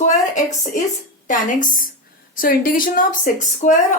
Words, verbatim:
square x is tan x. So integration of sec square